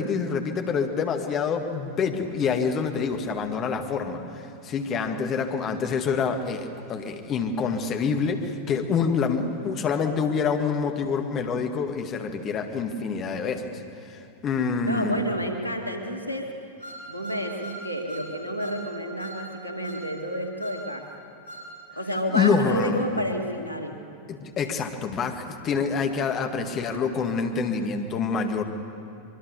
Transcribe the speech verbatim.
repite y se repite, pero es demasiado bello. Y ahí es donde te digo, se abandona la forma. Sí, que antes, era, antes eso era eh, eh, inconcebible, que un, la, solamente hubiera un motivo melódico y se repitiera infinidad de veces. Mm. No, no, no. Exacto, Bach tiene, hay que apreciarlo con un entendimiento mayor